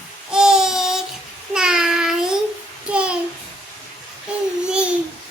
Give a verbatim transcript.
eight, nine, ten, eleven.